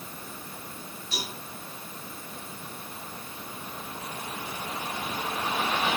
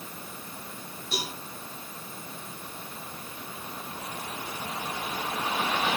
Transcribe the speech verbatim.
(no speech)